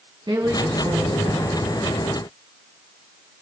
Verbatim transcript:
Village Hall.